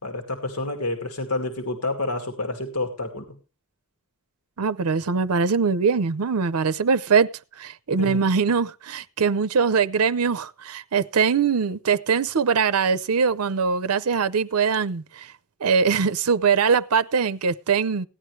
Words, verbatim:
para estas personas que presentan dificultad para superar ciertos obstáculos. Ah, pero eso me parece muy bien, es más, me parece perfecto. Y me Ujú. imagino que muchos de gremios estén, te estén súper agradecidos cuando gracias a ti puedan eh, superar las partes en que estén